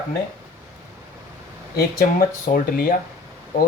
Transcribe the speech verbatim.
आपने एक चम्मच सॉल्ट लिया और